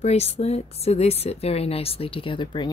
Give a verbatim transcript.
bracelet, so they sit very nicely together, bring